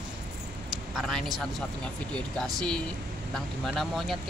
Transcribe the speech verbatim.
karena ini satu-satunya video edukasi tentang dimana monyet